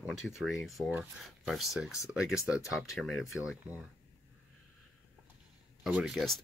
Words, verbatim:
One, two, three, four, five, six. I guess the top tier made it feel like more. I would have guessed